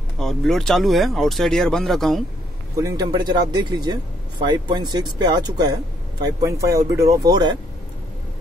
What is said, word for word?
और ब्लोअर चालू है, आउटसाइड एयर बंद रखा हूँ। कूलिंग टेम्परेचर आप देख लीजिए फाइव पॉइंट सिक्स पे आ चुका है, five point five orbiter of हो रहा है।